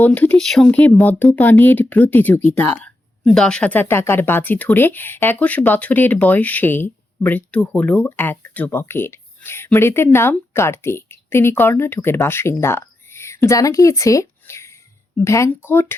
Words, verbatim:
বন্ধুদের সঙ্গে মদ্যপানের প্রতিযোগিতা। দশ হাজার টাকার বাজি ধরে একুশ বছরের বয়সে মৃত্যু হলো এক যুবকের। মৃতের নাম কার্তিক, তিনি কর্ণাটকের বাসিন্দা। জানা গিয়েছে ভ্যাঙ্কট